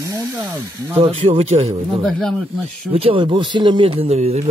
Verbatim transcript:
Ну да. Надо, то все вытягивать. Надо давай. Глянуть на счет. Вытягивай, был сильно медленный, ребят.